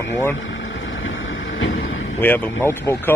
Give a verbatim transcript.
One. We have a multiple color.